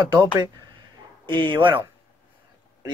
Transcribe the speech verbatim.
a tope. Y bueno,